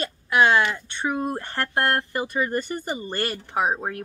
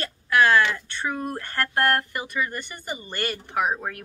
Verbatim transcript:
uh, true HEPA filter. This is the lid part where you